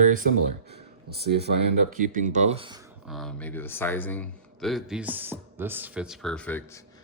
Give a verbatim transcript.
very similar. We'll see if I end up keeping both. Uh, maybe the sizing, the, these, this fits perfect.